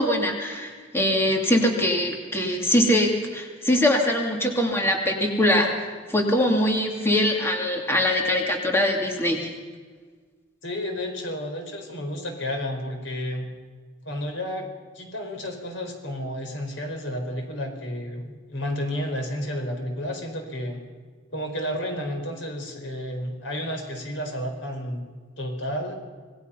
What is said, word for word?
buena. Eh, siento que, que sí se, sí se basaron mucho como en la película, fue como muy fiel al- a la de caricatura de Disney. Sí, de hecho, de hecho eso me gusta que hagan porque cuando ya quitan muchas cosas como esenciales de la película que mantenían la esencia de la película, siento que como que la arruinan. Entonces, eh, hay unas que sí las adaptan total